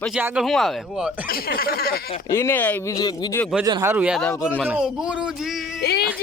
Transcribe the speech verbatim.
પછી આગળ શું આવે એને બીજું બીજું એક ભજન સારું યાદ આવતું મને ગુરુજી